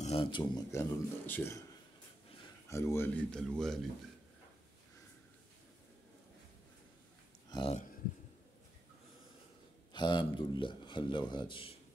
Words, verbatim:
هانتم كانوا الشيخ الوالد الوالد ها الحمد لله خلوا هادشي.